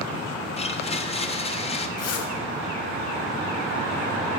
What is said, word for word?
(no speech)